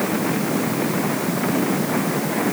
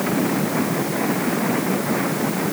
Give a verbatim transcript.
(no speech)